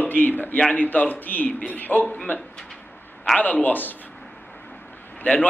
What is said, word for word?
ترتيب، يعني ترتيب الحكم على الوصف، لأنه